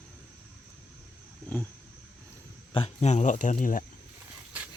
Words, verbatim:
ไปย่างเลาะแถวนี้แหละ